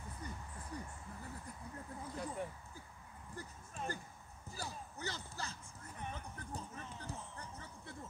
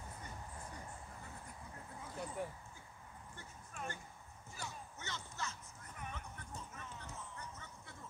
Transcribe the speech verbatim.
Regarde, là, regarde ton pied droit, regarde ton pied droit, regarde ton pied droit.